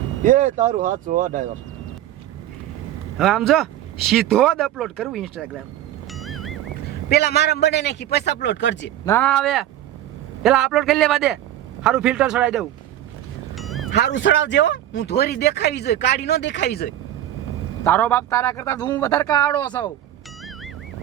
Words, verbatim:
એ તારું હાચું હો ડ્રાઈવર. હવે આમ જો સીધો જ અપલોડ કરવું ઇન્સ્ટાગ્રામ. પેલા મારા બને નાખી પછી અપલોડ કરજે. ના હવે પેલા અપલોડ કરી લેવા દે. સારું ફિલ્ટર ચડાવી દઉં. સારું ચડાવજે હો. હું ધોરી દેખાવી જોઈએ, કાઢી ન દેખાવી જોઈએ. તારો બાપ તારા કરતા હું વધારે કાળો છું.